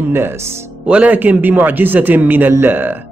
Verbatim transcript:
الناس، ولكن بمعجزة من الله